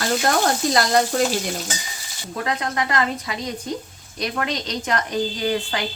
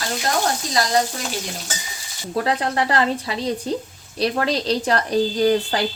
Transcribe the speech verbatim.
আলুটাও আর কি লাল লাল করে ভেজে নেব। গোটা চালটাটা আমি ছাড়িয়েছি। এরপরে এই চা এই যে সাইড